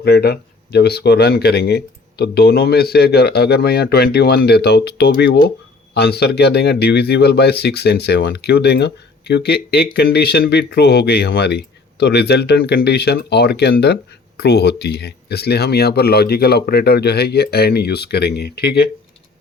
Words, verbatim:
Operator जब इसको run करेंगे तो दोनों में से अगर अगर मैं यहाँ ट्वेंटी वन देता हूँ तो भी वो आंसर क्या देगा, divisible by six and seven. क्यों देगा, क्योंकि एक कंडीशन भी ट्रू हो गई हमारी तो रिजल्टेंट कंडीशन और के अंदर ट्रू होती है, इसलिए हम यहाँ पर लॉजिकल ऑपरेटर जो है ये एंड यूज़ करेंगे। ठीक है।